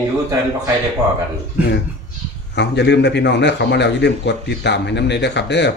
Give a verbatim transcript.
อยู่แต่พอใครได้พอกันเออเอาอย่าลืมนะพี่น้องเด้อเขามาแล้วอย่าลืมกดติดตามให้น้ำในเด้อครับเด้อ